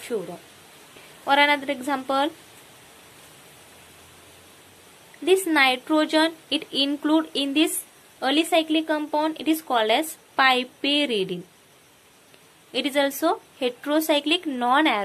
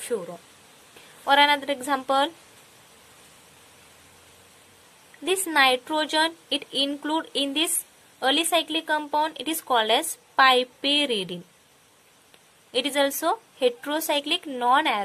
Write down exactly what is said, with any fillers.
children. Or another example, this nitrogen, it include in this early cyclic compound, it is called as piperidine. It is also heterocyclic non-aromatic